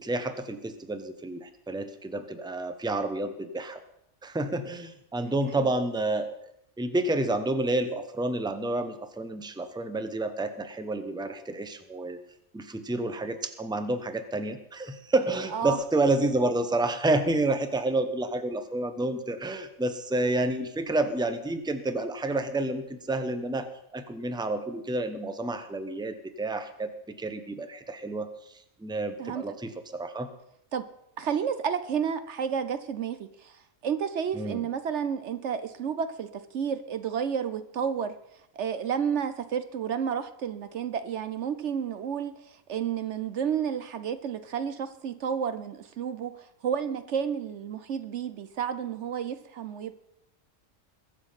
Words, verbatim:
تلاقي حتى في الfestivals في الاحتفالات في كده بتبقى في عربيات بتبيعها. عندهم طبعًا الbakeries عندهم اللي هي الأفران اللي عندهم بقى مش أفران مش الأفران البلدي بقى بتاعتنا الحلوة اللي بيبقى ريحة العيش و والفطير والحاجات هم عندهم حاجات تانية بس آه. بتبقى لذيذة برضه بصراحة يعني ريحتها حلوة وكل حاجة والأفران عندهم بت بس يعني الفكرة ب يعني دي يمكن تبقى الحاجة الوحيدة اللي ممكن سهل إن أنا آكل منها على طول وكده، لإن معظمها حلويات بتاع حاجات bakery بيبقى ريحتها حلوة، ن بتبقى فهمتك. لطيفة بصراحة. طب خلّيني أسألك هنا حاجة جات في دماغي، أنت شايف إمم. إن مثلًا أنت أسلوبك في التفكير اتغيّر واتطوّر آآ لمّا سافرت ولمّا رُحت المكان ده؟ يعني ممكن نقول إن من ضمن الحاجات اللي تخلّي شخص يطوّر من أسلوبه هو المكان المحيط بيه بيساعده إن هو يفهم ويب